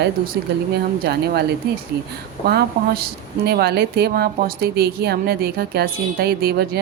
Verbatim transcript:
दूसरी गली में हम जाने वाले थे, इसलिए वहाँ पहुँचने वाले थे। वहाँ पहुँचते ही देखिए हमने देखा क्या सीन था। ये देवर जी